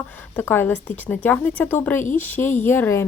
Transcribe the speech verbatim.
така еластична, тягнеться добре, і ще є ремінь.